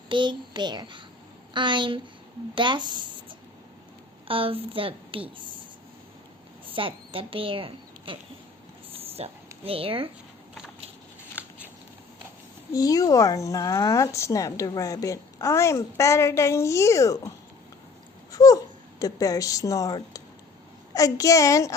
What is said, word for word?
big bear. I'm best of the beasts, said the bear. And so there. You are not, snapped the rabbit. I'm better than you. Whew, the bear snored. Again,